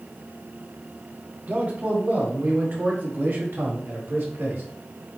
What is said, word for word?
Dogs flowed well, and we went towards the glacier tongue at a brisk pace.